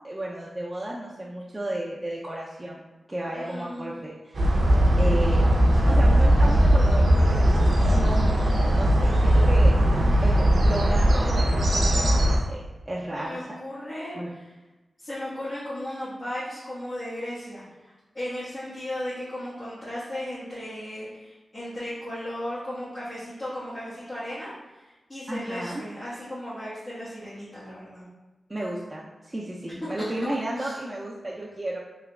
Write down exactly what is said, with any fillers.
Eh, bueno, de bodas no sé mucho de de decoración, que vaya como acorde. Eh, o sea, no es tanto lo no no sé, siento que el lo blanco como que no sé, es Se raro, me o sea, ocurre bueno. se me ocurren como unos vibes como de Grecia, en el sentido de que como contrastes entre entre color como cafecito como cafecito arena y Ajá. celeste, así como vibes de La Sirenita, la verdad. Me gusta. Sí, sí, sí, me lo estoy imaginando y me gusta, yo quiero.